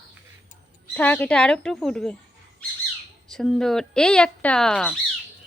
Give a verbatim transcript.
থাক, এটা আর একটু ফুটবে সুন্দর। এই একটা